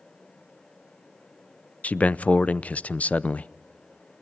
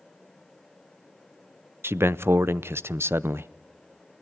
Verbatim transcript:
She bent forward and kissed him suddenly.